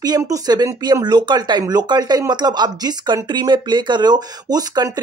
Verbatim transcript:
P M to seven P M local time. Local time मतलब आप जिस country में प्ले कर रहे हो उस कंट्री